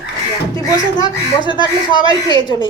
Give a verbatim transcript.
তুই বসে থাক, বসে থাকলে সবাই খেয়ে চলে